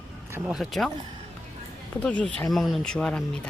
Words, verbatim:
다 먹었었죠? 포도주스 잘 먹는 주아랍니다.